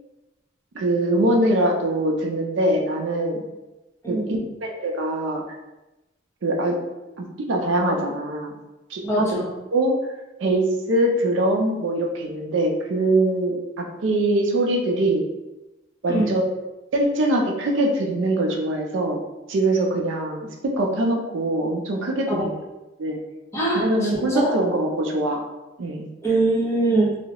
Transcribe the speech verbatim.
그 음원이라도 듣는데 나는 그 음, 빅밴드가 그 악, 악기가 다양하잖아. 기타도 맞아. 있고 베이스, 드럼 뭐 이렇게 있는데 그 악기 소리들이 완전 음, 쨍쨍하게 크게 듣는 걸 좋아해서 집에서 그냥 스피커 켜놓고 엄청 크게 듣는 어. 거거든. 그러면은 콘서트 진짜? 온 거 같고 좋아. 응. 음,